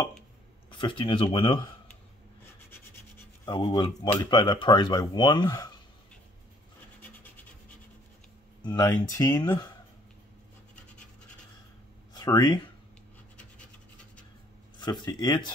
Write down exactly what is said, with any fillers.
fifteen is a winner. And we will multiply that prize by one. nineteen. three. fifty-eight.